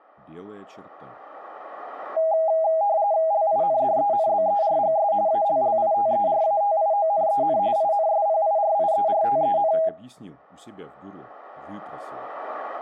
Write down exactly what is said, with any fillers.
Белая черта. Клавдия выпросила машину и укатила на побережье. На целый месяц. То есть это Корнелий так объяснил у себя в бюро. Выпросила.